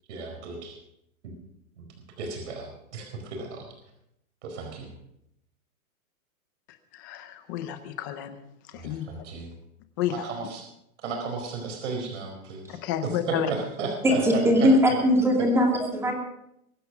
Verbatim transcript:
Yeah, good. Getting better. Put that on. But thank you. We love you, Colin. Yeah, thank you. We can, I come off, can I come off centre stage now, please? Okay, we're going. With another